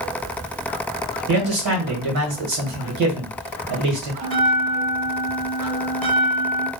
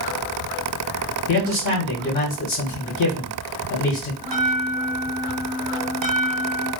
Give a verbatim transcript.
The understanding demands that something be given, at least in